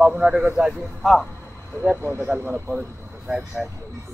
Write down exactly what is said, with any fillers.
बाबू नाटेकर जागी हाँ फोन तो कल मतलब साहब